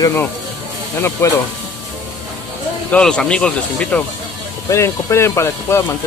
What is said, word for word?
Yo no, ya no puedo. Todos los amigos les invito, cooperen, cooperen para que puedan mantener.